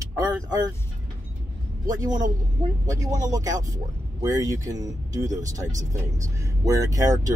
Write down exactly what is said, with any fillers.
are are what you want to what you want to look out for, where you can do those types of things, where a character